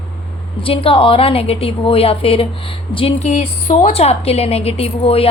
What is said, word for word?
जिनका aura negative हो या फिर जिनकी सोच आपके लिए नेगेटिव हो या